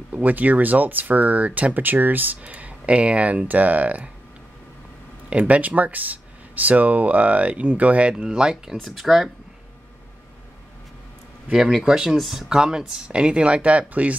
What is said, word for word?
with your results for temperatures and uh, and benchmarks. So uh, you can go ahead and like and subscribe. If you have any questions, comments, anything like that, please